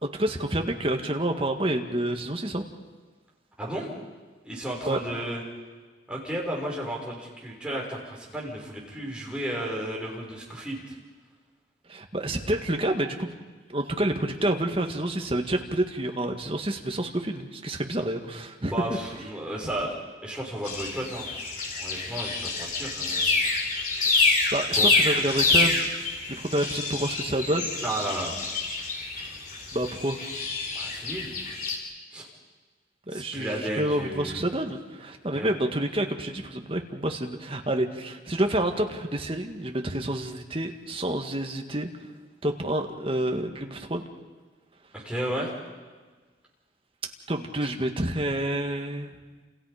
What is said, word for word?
En tout cas, c'est confirmé qu'actuellement, apparemment, il y a une euh, saison six, hein. Ah bon? Ils sont en train Ouais. de... Ok, bah moi j'avais entendu que tu vois, l'acteur principal ne voulait plus jouer euh, le rôle de Scofield. Bah, c'est peut-être le cas, mais du coup, en tout cas, les producteurs veulent faire une saison six. Ça veut dire peut-être qu'il y aura une saison six, mais sans Scofield. Ce qui serait bizarre d'ailleurs. Bah, pff, euh, ça... Je pense qu'on va le boycott, hein. Honnêtement, je vais pas se mentir. Bah, je pense que je vais regarder quand même les premiers épisodes pour voir ce que ça donne. Non, non, non. Bah, pro. Bah, c'est nul. Bah, j'ai j'ai quand même envie de voir ce que ça donne. Non, mais même dans tous les cas, comme je t'ai dit, pour pour moi, c'est. Allez, si je dois faire un top des séries, je mettrais sans hésiter, sans hésiter, top un euh, Game of Thrones. Ok, ouais. Top deux, je mettrais.